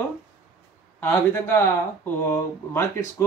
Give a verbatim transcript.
ఆ విధంగా market scope